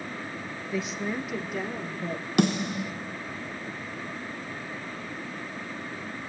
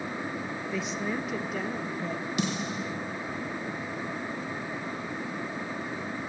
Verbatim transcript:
They slant it down, but